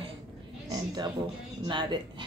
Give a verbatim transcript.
and double knot it.